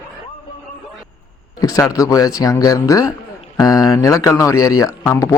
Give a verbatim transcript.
Next அடுத்து போயாச்சுங்க. அங்கேருந்து நிலக்கல்னு ஒரு ஏரியா நம்ம போ